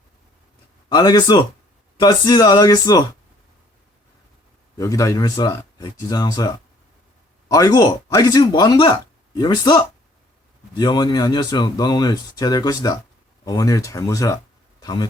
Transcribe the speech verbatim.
안 하겠어. 다시는 안 하겠어. 여기다 이름을 써라. 백지장서야. 아이고, 아 이게 지금 뭐 하는 거야? 이름을 써! 네 어머님이 아니었으면 넌 오늘 제대할 것이다. 어머니를 잘 모셔라. 다음에